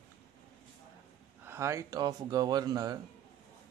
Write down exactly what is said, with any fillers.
Height of governor